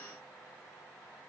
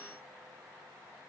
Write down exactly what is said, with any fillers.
(no speech)